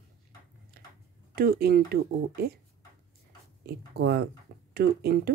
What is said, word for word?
two into O A equal two into